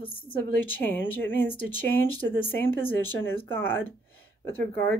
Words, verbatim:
simply change. It means to change to the same position as God with regard